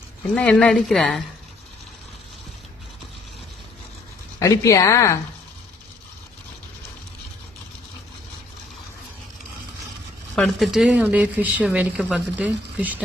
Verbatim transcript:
என்ன என்ன அடிக்கிற? அடிப்பியா? படுத்துட்டு அப்படியே ஃபிஷ்ஷை வேடிக்கை பார்த்துட்டு ஃபிஷ்